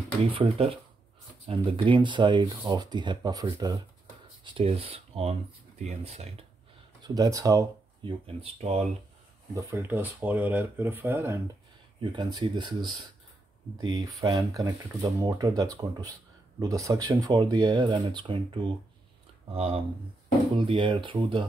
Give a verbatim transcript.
refilter, and the green side of the HEPA filter stays on the inside. So that's how you install the filters for your air purifier. And you can see this is the fan connected to the motor that's going to do the suction for the air, and it's going to um, pull the air through the